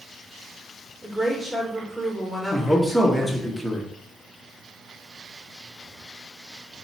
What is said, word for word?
A great shout of approval went up. I hope so, answered the curate.